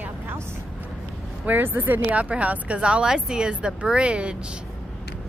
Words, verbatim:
Opera House. Where's the Sydney Opera House? Because all I see is the bridge